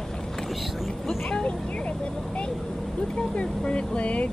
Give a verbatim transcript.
Look at, look at their front legs.